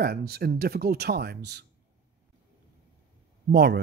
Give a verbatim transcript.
friends in difficult times. Moral.